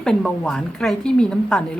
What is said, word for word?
เป็นเบาหวานใครที่มีน้ำตาลใน